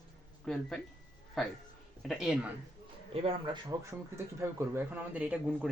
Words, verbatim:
Twelve by five, এটা এর মান। এবার আমরা সহগ সমীকৃত কীভাবে করবো, এখন আমাদের এটা গুণ করে